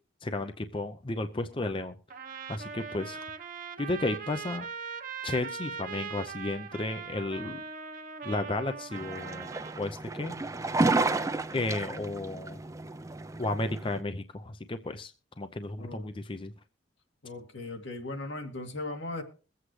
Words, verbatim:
se ganó el equipo, digo, el puesto de León. Así que pues, y de que ahí pasa Chelsea y Flamengo, así entre el, la Galaxy o, o este que, eh, o, o América de México. Así que pues, como que no es un grupo muy difícil. Ok, ok. Bueno, no, entonces vamos a